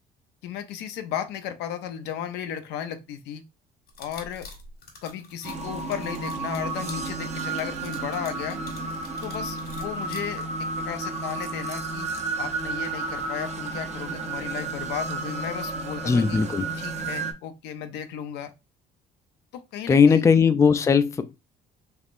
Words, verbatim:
कि मैं किसी से बात नहीं कर पाता था, ज़बान मेरी लड़खड़ाने लगती थी और कभी किसी को ऊपर नहीं देखना, हरदम नीचे देख के चलना। अगर कोई बड़ा आ गया, तो बस वो मुझे एक प्रकार से ताने देना कि आपने ये नहीं कर पाया, अब तुम क्या करोगे, तुम्हारी लाइफ़ बर्बाद हो गई। मैं बस बोलता जी, था कि बिल्कुल। ठीक है, ओके, मैं देख लूँगा। तो कहीं न कहीं न कहीं कहीं वो सेल्फ